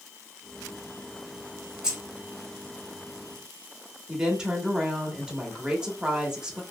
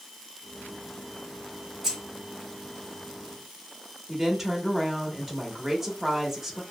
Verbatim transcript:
He then turned around and, to my great surprise, explained